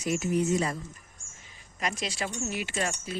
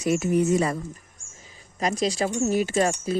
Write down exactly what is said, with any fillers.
చేయటం ఈజీ లాగా ఉంది, కానీ చేసేటప్పుడు నీట్గా క్లీన్